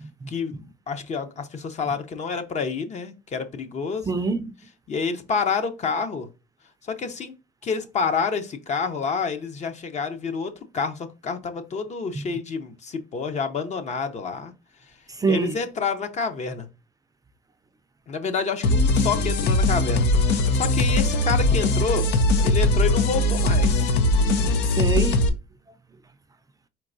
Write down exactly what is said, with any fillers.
que acho que as pessoas falaram que não era para ir, né? Que era perigoso. Sim. E aí eles pararam o carro. Só que assim que eles pararam esse carro lá, eles já chegaram e viram outro carro, só que o carro tava todo cheio de cipó, já abandonado lá. E eles Sim. entraram na caverna. Na verdade, eu acho que um só que entrou na caverna. Só que aí esse cara que entrou, ele entrou e não voltou mais. Sei.